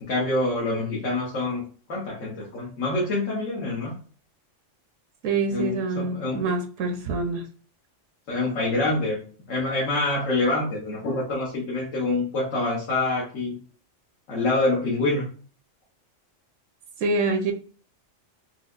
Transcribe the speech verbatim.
En cambio, los mexicanos son, ¿cuánta gente son? Más de ochenta millones, ¿no? Sí, sí, En- son son un, más personas. es un país grande, es, es más relevante. Nosotros estamos simplemente en un puesto avanzado aquí, al lado de los pingüinos. Sí, allí